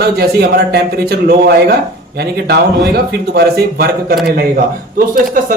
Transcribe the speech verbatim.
तो जैसे ही हमारा टेम्परेचर लो आएगा यानी कि डाउन होएगा फिर दोबारा से वर्क करने लगेगा। दोस्तों इसका